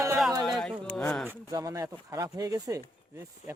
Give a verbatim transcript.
জামানা এত খারাপ হয়ে গেছে যে